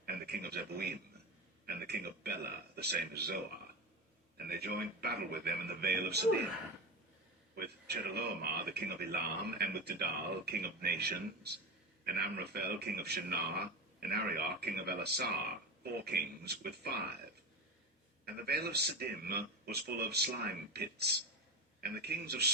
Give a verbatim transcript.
and the king of Zeboim, and the king of Bela, the same as Zoar. And they joined battle with them in the Vale of Sabir, with Chedorlaomer, the king of Elam, and with Tidal, king of nations, and Amraphel, king of Shinar, and Arioch, king of Elasar, four kings with five. And the Vale of Siddim was full of slime pits, and the kings of